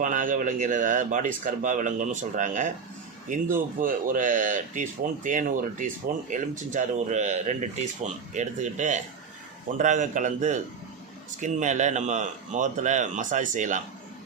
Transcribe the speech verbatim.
பானாக விளங்குகிறது, அதாவது பாடி ஸ்கர்பாக விளங்குன்னு சொல்கிறாங்க. இந்து உப்பு ஒரு டீஸ்பூன், தேன் ஒரு டீஸ்பூன், எலுமிச்சஞ்சாறு ஒரு ரெண்டு டீஸ்பூன் எடுத்துக்கிட்டு ஒன்றாக கலந்து ஸ்கின் மேலே நம்ம முகத்தில் மசாஜ் செய்யலாம்.